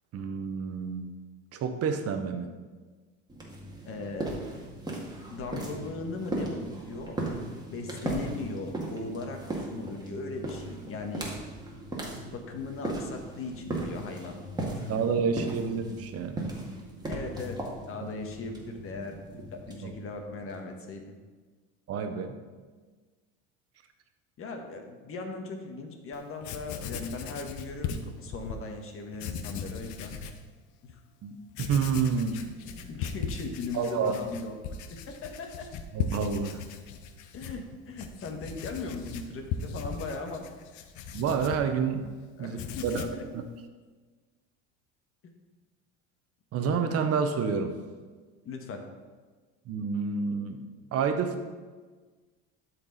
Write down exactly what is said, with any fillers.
Hmm, çok beslenme mi? Ee, Darmadağınında mı demek oluyor? Beslenemiyor, boğularak kullanılıyor, öyle bir şey. Yani bakımını aksattığı için ölüyor hayvan. Daha da yaşayabilirmiş yani. Evet evet, daha da yaşayabilirdi eğer dikkatli bir şekilde bakmaya devam etseydi. Vay be. Ya e, bir yandan çok ilginç, bir yandan da yani ben her gün görüyorum kapısı olmadan yaşayabilen insanları, o yüzden. Hmm. Çünkü günümüze Allah. bakıyor. Allah Allah. Sen denk gelmiyor musun? Trafikte falan bayağı ama. Var her gün bizim beraber. O zaman bir tane daha soruyorum. Lütfen. Hmm, ayda